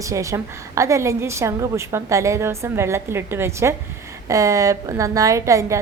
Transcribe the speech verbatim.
ശേഷം അതല്ലെങ്കിൽ ശംഖുപുഷ്പം തലേദിവസം വെള്ളത്തിലിട്ട് വെച്ച് നന്നായിട്ട് അതിൻ്റെ